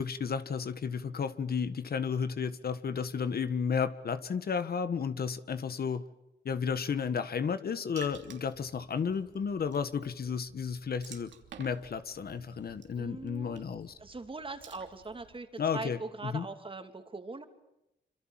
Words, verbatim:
wirklich gesagt hast: „Okay, wir verkaufen die die kleinere Hütte jetzt dafür, dass wir dann eben mehr Platz hinterher haben und das einfach so, ja, wieder schöner in der Heimat ist?“ Oder gab das noch andere Gründe oder war es wirklich dieses dieses vielleicht diese mehr Platz dann einfach in den in den im Hm, neuen Haus? sowohl als auch. Es war natürlich 'ne Ah, Zeit, okay. wo grade Mhm. auch, ähm wo Corona